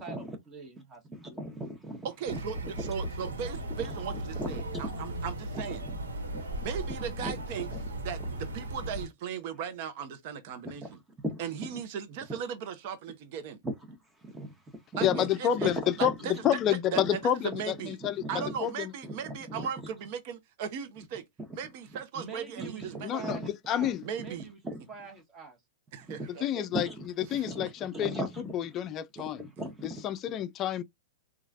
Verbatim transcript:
style of play has improved. Okay, so so so based based on what you just said, I'm I'm, I'm just saying. Maybe the guy thinks that the people that he's playing with right now understand the combination, and he needs a, just a little bit of sharpening to get in. Like yeah, but the problem, the, pro- like, the problem, is, the, but the problem is that mentally. I don't know. Problem, maybe, maybe Amorim could be making a huge mistake. Maybe Sesko is ready and he just no, no. The, I mean, maybe. maybe we should fire his ass. The thing is, like the thing is, like champagne in football, you don't have time. There's some certain time